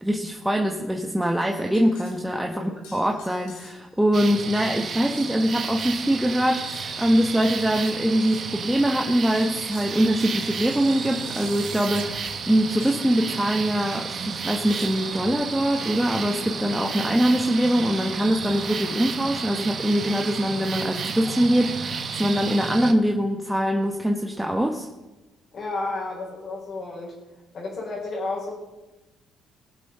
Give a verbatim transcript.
richtig freuen, dass wenn ich das mal live erleben könnte, einfach mal vor Ort sein. Und naja, ich weiß nicht, also ich habe auch schon viel gehört, ähm, dass Leute dann irgendwie Probleme hatten, weil es halt unterschiedliche Währungen gibt. Also ich glaube, Touristen bezahlen ja, ich weiß mit dem Dollar dort, oder? Aber es gibt dann auch eine einheimische Währung und man kann es dann nicht wirklich umtauschen. Also ich habe irgendwie gehört, dass man, wenn man als Touristin geht, dass man dann in einer anderen Währung zahlen muss. Kennst du dich da aus? Ja, ja, das ist auch so. Und da gibt es dann tatsächlich auch so